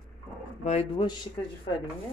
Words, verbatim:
Vai duas xícaras de farinha.